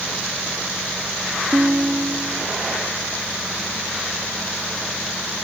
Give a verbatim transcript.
(no speech)